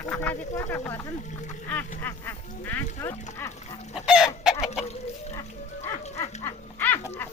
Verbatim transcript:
Buka di kota buatan. Ah ah ah. Nah, sot. Ah ah ah ah ah ah ah ah.